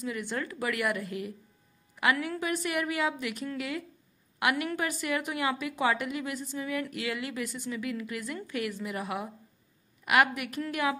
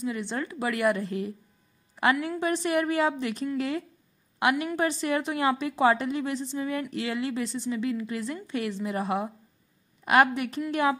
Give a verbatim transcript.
में रिजल्ट बढ़िया रहे। अर्निंग पर शेयर भी आप देखेंगे, अर्निंग पर शेयर तो यहाँ पे क्वार्टरली बेसिस में भी एंड ईयरली बेसिस में भी इंक्रीजिंग फेज में रहा। आप देखेंगे यहाँ